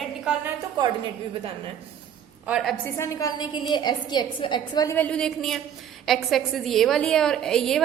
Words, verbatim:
निकालना है तो कोऑर्डिनेट भी बताना है। और एब्सिसा निकालने के लिए एस की एक्स एक्स वाली वैल्यू देखनी है, एक्स एक्सिस ये वाली है और ये